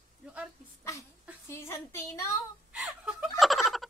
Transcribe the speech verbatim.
Yung artista. Ay, si Santino.